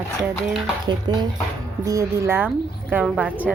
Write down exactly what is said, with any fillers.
বাচ্চাদের খেতে দিয়ে দিলাম, কারণ বাচ্চা